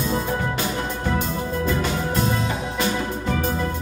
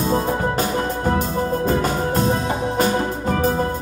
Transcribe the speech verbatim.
(no speech)